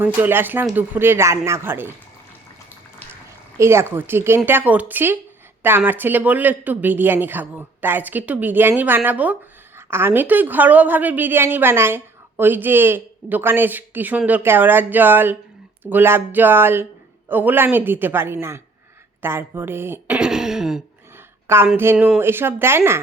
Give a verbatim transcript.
এখন চলে আসলাম দুপুরের রান্নাঘরে। এই দেখো চিকেনটা করছি, তা আমার ছেলে বললো একটু বিরিয়ানি খাবো, তা আজকে একটু বিরিয়ানি বানাবো। আমি তো ওই ঘরোয়াভাবে বিরিয়ানি বানাই, ওই যে দোকানে কী সুন্দর কেওড়ার জল, গোলাপ জল, ওগুলো আমি দিতে পারি না। তারপরে কামধেনু এসব দেয় না,